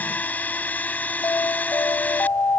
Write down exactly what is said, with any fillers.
(no speech)